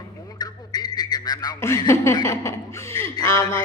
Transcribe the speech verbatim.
ஆமா